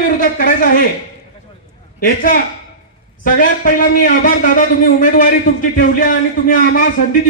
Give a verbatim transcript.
विरोधात करायचं आहे याचा सगळ्यात पहिला मी आभार दादा, तुम्ही उमेदवारी तुमची ठेवली आणि तुम्ही आम्हाला संधी